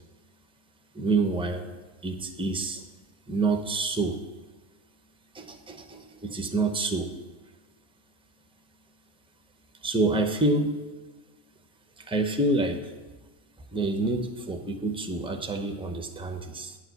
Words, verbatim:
Meanwhile, it is not so. It is not so. So I feel I feel like there is need for people to actually understand this.